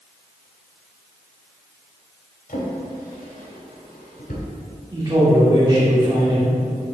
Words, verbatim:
He told her where she would find him.